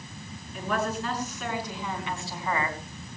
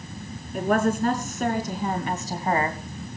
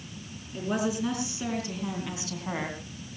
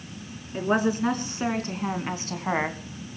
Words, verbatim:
It was as necessary to him as to her.